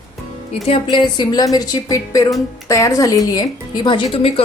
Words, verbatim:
इथे आपले सिमला मिरची पीठ पेरून तयार झालेली आहे. ही भाजी तुम्ही